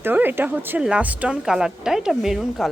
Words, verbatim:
তো এটা হচ্ছে লাস্ট অন কালারটা, এটা মেরুন কালার।